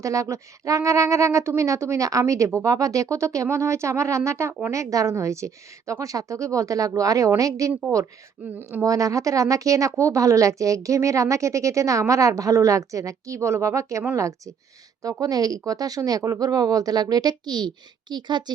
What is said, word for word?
বলতে লাগলো, "রাঙা, রাঙা, রাঙা তুমি না, তুমি না আমি দেব। বাবা দেখো তো কেমন হয়েছে আমার রান্নাটা? অনেক দারুণ হয়েছে।" তখন সার্থকই বলতে লাগলো, "আরে অনেকদিন পর উম ময়নার হাতের রান্না খেয়ে না খুব ভালো লাগছে। একঘেয়েমি রান্না খেতে, খেতে না আমার আর ভালো লাগছে না। কি বলো বাবা কেমন লাগছে?" তখন এই কথা শুনে একলব্যর বাবা বলতে লাগলো, "এটা কি? কি খাচ্ছিস?"